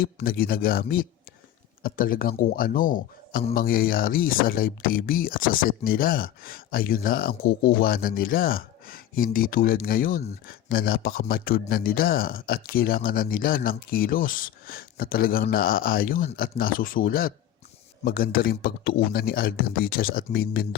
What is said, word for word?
na ginagamit at talagang kung ano ang mangyayari sa live T V at sa set nila, ayun na ang kukuha na nila. Hindi tulad ngayon na napaka-matured na nila at kailangan na nila ng kilos na talagang naaayon at nasusulat. Maganda rin pagtuunan ni Alden Richards at Maine Mendoza